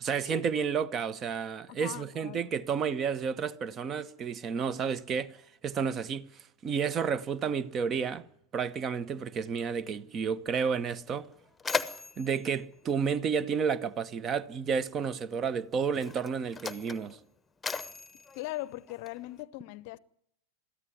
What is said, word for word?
O sea, es gente bien loca, o sea, es Ajá. gente que toma ideas de otras personas que dicen, no, ¿sabes qué? Esto no es así. Y eso refuta mi teoría prácticamente porque es mía de que yo creo en esto, de que tu mente ya tiene la capacidad y ya es conocedora de todo el entorno en el que vivimos. Claro, porque realmente tu mente